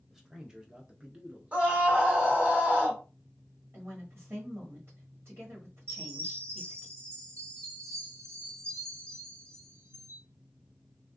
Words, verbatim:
The stranger's got the pedoodles. Oh! And when at the same moment, together with the change, he